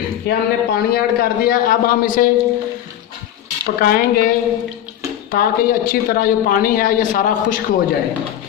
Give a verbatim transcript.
ये हमने पानी ऐड कर दिया। अब हम इसे पकाएंगे ताकि ये अच्छी तरह जो पानी है ये सारा खुश्क हो जाए।